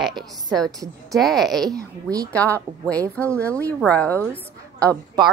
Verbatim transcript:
Okay, so today we got Wave a Lily Rose, a bar